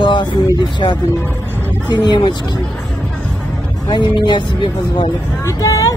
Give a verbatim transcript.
Классные девчата, все немочки. Они меня себе позвали.